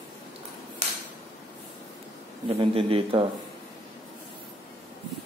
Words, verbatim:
Ganun din dito.